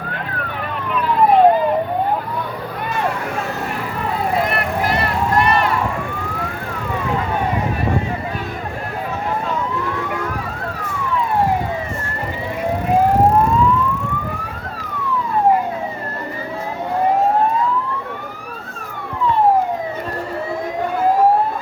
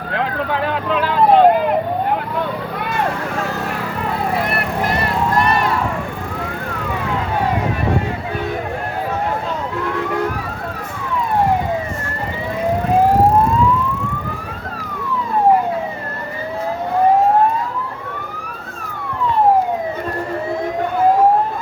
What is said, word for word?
Lewat Pak, lewat bro, lewat bro. Lewat bro.